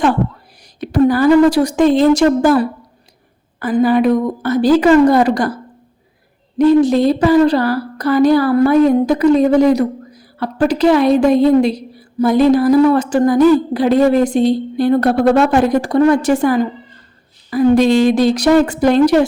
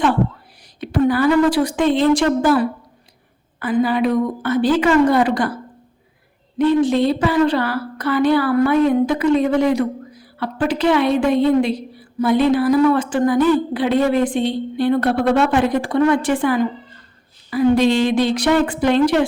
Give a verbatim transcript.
చేస్తావు? ఇప్పుడు నానమ్మ చూస్తే ఏం చెప్దాం అన్నాడు అభి కంగారుగా. నేను లేపానురా, కానీ ఆ అమ్మాయి ఎంతకు లేవలేదు. అప్పటికే ఐదు అయ్యింది. మళ్ళీ నానమ్మ వస్తుందని గడియ వేసి నేను గబగబా పరిగెత్తుకుని వచ్చేశాను అంది దీక్ష ఎక్స్ప్లెయిన్ చేస్తూ.